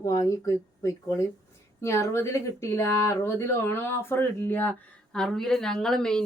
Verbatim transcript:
വാങ്ങി പോയിക്കോളി. ഇനി അറുപതിൽ കിട്ടിയില്ല, അറുപതിൽ ഓണം ഓഫർ കിട്ടില്ല, അറുപതിൽ ഞങ്ങൾ മെയിൻ